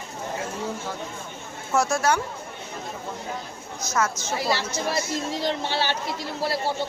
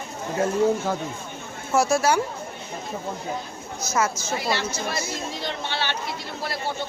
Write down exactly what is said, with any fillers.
কত দাম? সাতশো পঞ্চাশ। তিন দিন ওর মাল আটকে ছিলাম বলে কত